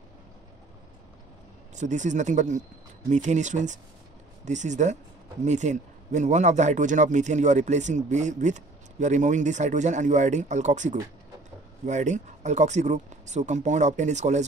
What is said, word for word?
So this is nothing but methane, students. This is the methane. When one of the hydrogen of methane you are replacing with, you are removing this hydrogen and you are adding alkoxy group. You are adding alkoxy group. So compound obtained is called as